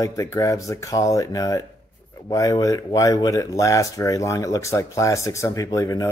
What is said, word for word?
like that grabs the collet nut. Why would why would it last very long? It looks like plastic. Some people even know